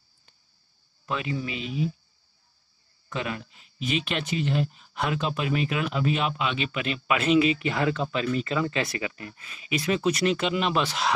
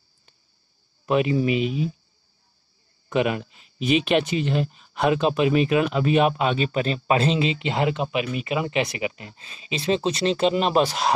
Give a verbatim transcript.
परिमेयीकरण, ये क्या चीज है? हर का परिमेयीकरण। अभी आप आगे पढ़ेंगे कि हर का परिमेयीकरण कैसे करते हैं। इसमें कुछ नहीं करना, बस